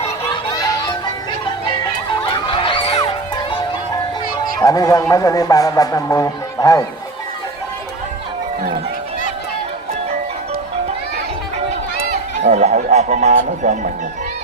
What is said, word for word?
Ani gang mas ani mana dapat mu hai. Eh lah apa mana zaman ni?